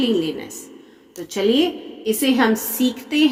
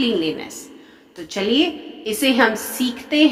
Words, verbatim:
Cleanliness. तो चलिए इसे हम सीखते हैं।